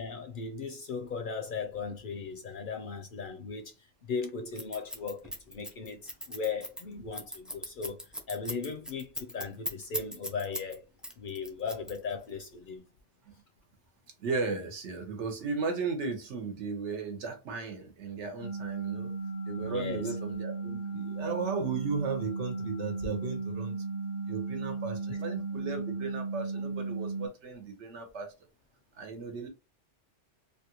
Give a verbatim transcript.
uh, the, this so-called outside country is another man's land, which they put in much work into making it where we want to go. So I believe if we too can do the same over here, we will have a better place to live. Yes, yes, because imagine they too, they were jackpine in their own time, you know, they were running away Yes. from their country. How, how will you have a country that you are going to run to? Your greener pasture. Imagine people left the greener pasture, nobody was watering the greener pasture. And you know, they